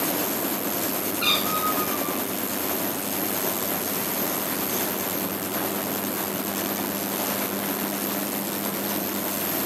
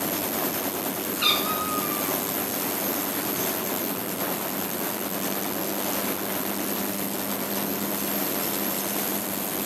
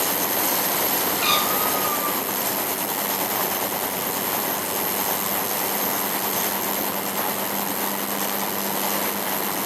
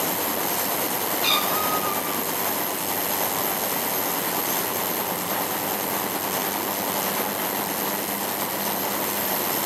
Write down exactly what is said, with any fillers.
(no speech)